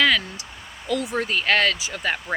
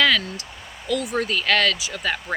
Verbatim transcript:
extend over the edge of that brick.